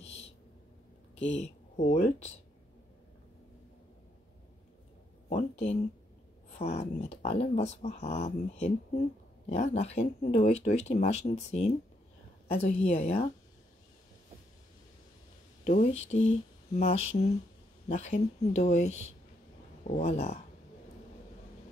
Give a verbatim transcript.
geholt und den Faden mit allem, was wir haben, hinten, ja, nach hinten durch, durch die Maschen ziehen. Also hier, ja, durch die Maschen nach hinten durch. Voila.